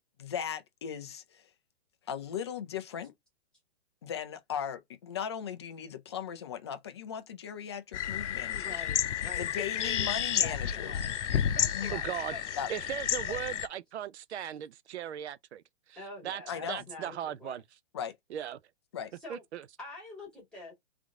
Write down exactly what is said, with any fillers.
that is a little different than our, not only do you need the plumbers and whatnot, but you want the geriatric mood managers, the daily money managers. Oh God, if there's a word that I can't stand, it's geriatric. Oh, that's yeah. that's the hard one. Right. Yeah. Right. So I look at this